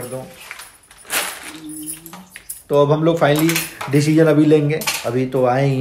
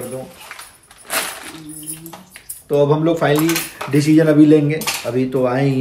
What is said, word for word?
तो अब हम लोग फाइनली डिसीजन अभी लेंगे, अभी तो आए ही